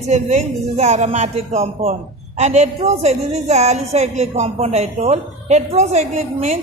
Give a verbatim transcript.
saying this is an aromatic compound. And heterocyclic, this is a alicyclic compound I told. Heterocyclic means